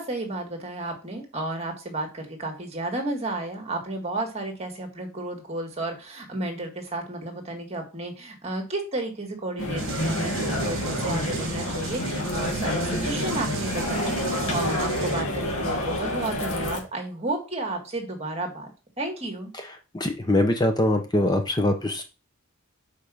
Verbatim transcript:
सही बात बताया आपने और आपसे बात करके काफ़ी ज़्यादा मज़ा आया। आपने बहुत सारे कैसे अपने ग्रोथ गोल्स और मेंटर के साथ मतलब होता नहीं कि अपने अ, किस तरीके से कोऑर्डिनेट करना चाहिए और कैसे आगे बढ़ना चाहिए। अ, सारे सजेशन आपने बताए और आपको बात करने के लिए बहुत-बहुत धन्यवाद। आई होप कि आपसे दोबारा बात हो। Thank you. जी, मैं भी चाहता हूँ आपके आपसे वापस